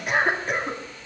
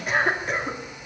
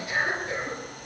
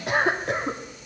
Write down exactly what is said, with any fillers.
(no speech)